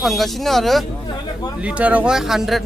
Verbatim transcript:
फानगासिनो आरो लिटारावहाय हानड्रेड